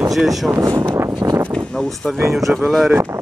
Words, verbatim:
pięćdziesiąt na ustawieniu Jewelery.